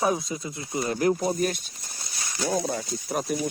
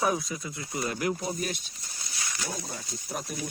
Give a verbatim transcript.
tak, już tutaj był podjeść. Dobra, jakieś straty